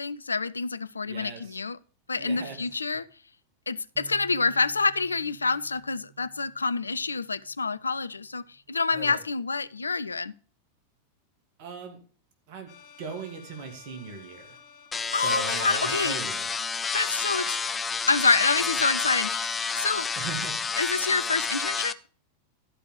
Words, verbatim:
so everything's like a forty yes. minute commute. But in yes. the future, it's it's going to be worth it. I'm so happy to hear you found stuff because that's a common issue with like smaller colleges. So if you don't mind me asking, what year are you in? Um, I'm going into my senior year. So I'm sorry, I don't think I'm so excited. So is this your first internship?